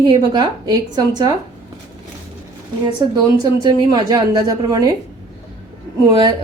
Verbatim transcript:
हे बघा एक चमचा हे असं दोन चमचे मी माझ्या अंदाजाप्रमाणे मुळ्या